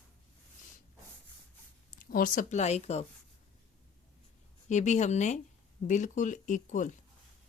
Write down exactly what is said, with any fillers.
और supply curve, ये भी हमने बिल्कुल इक्वल